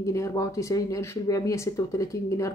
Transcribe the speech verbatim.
جنيه، أربعة وتسعين قرش، البيع مية ستة وتلاتين جنيه.